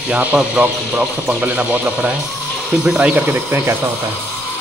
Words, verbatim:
यहाँ पर Brock Brock से पंगा लेना बहुत लफड़ा है, फिर भी ट्राई करके देखते हैं कैसा होता है।